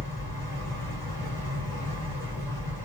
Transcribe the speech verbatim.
(no speech)